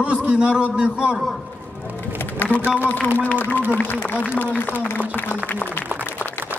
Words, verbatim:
Русский народный хор под руководством моего друга Владимира Александровича Поздеева.